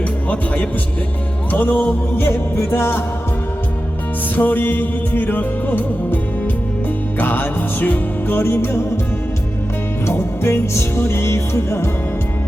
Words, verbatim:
어, 다 예쁘신데? 그놈 예쁘다 소리 들었고 깐죽거리며 못된 철이구나